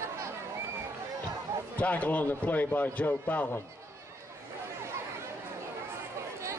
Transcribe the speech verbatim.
Tackle on the play by Joe Fallon.